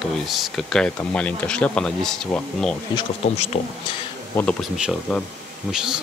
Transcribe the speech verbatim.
то есть какая-то маленькая шляпа на десять ватт. Но фишка в том, что вот, допустим, сейчас, да, мы сейчас